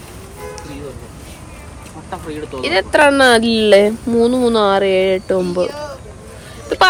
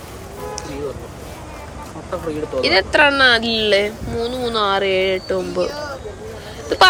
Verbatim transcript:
ഇത് എത്ര എണ്ണല്ലേ? മൂന്ന് മൂന്ന് ആറ് ഏഴ് എട്ട് ഒമ്പത്. ഇത്